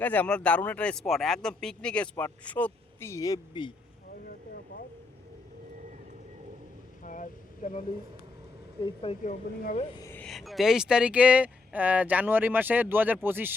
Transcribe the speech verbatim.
ঠিক আছে, আমরা দারুণ একটা স্পট, একদম পিকনিক স্পট, সত্যি হেভি। তেইশ তারিখে জানুয়ারি মাসে দু হাজার পঁচিশ